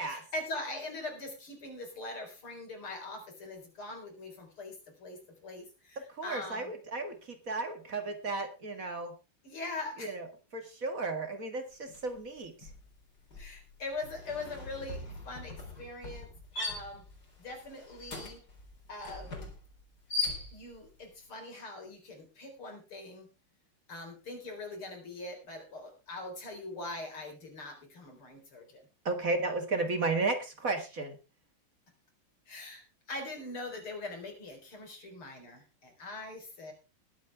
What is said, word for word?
Yes. And so I ended up just keeping this letter framed in my office, and it's gone with me from place to place to place. Of course, um, I would I would keep that. I would covet that, you know. Yeah. You know, for sure. I mean, that's just so neat. It was it was a really fun experience. Um, definitely, um, you. It's funny how you can pick one thing, um, think you're really going to be it, but well, I will tell you why I did not become a brain surgeon. Okay, that was going to be my next question. I didn't know that they were going to make me a chemistry minor, and I said,